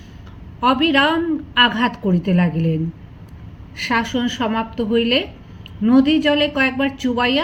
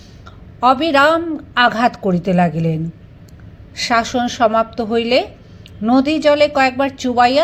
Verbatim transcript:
অবিরাম আঘাত করিতে লাগিলেন। শাসন সমাপ্ত হইলে নদী জলে কয়েকবার চুবাইয়া